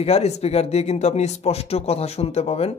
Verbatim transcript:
Speaker speaker দিয়ে কিন্তু আপনি স্পষ্ট কথা শুনতে পাবেন।